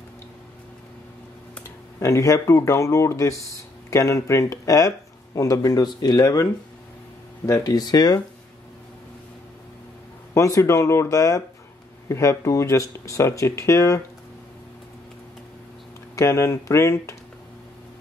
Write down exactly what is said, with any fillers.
and you have to download this Canon Print app on the Windows eleven, that is here. Once you download the app, you have to just search it here, Canon Print